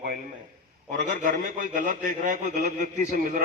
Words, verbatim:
Mobile में। और अगर घर में कोई गलत देख रहा है, कोई गलत व्यक्ति से मिल रहा है